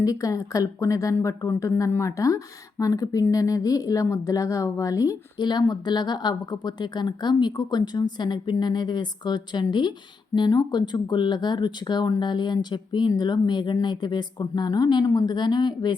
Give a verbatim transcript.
పిండి కలుపుకునే దాన్ని బట్టి ఉంటుందన్నమాట. మనకి పిండి అనేది ఇలా ముద్దలాగా అవ్వాలి. ఇలా ముద్దలాగా అవ్వకపోతే కనుక మీకు కొంచెం శనగపిండి అనేది వేసుకోవచ్చండి. నేను కొంచెం గుల్లగా రుచిగా ఉండాలి అని చెప్పి ఇందులో మేగడని అయితే వేసుకుంటున్నాను. నేను ముందుగానే వేసి